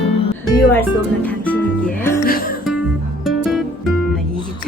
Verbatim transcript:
미워할 수 없는 당신이기에